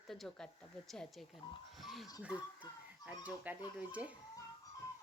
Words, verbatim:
তো জোকারটা বসে আছে এখানে দেখতে, আর জোকারের ওই যে